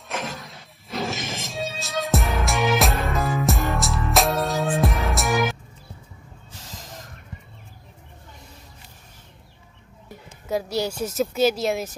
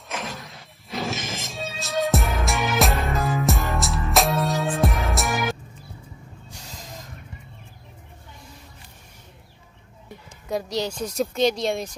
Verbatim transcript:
कर दिया, इसे चिपके दिया वैसे।